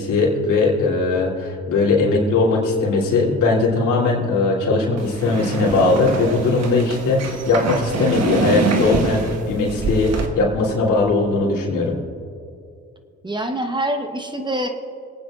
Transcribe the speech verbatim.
ve e, böyle emekli olmak istemesi bence tamamen e, çalışmak istememesine bağlı ve bu durumda işte yapmak istemediği, hayalinde olmayan bir mesleği yapmasına bağlı olduğunu düşünüyorum. Yani her işi de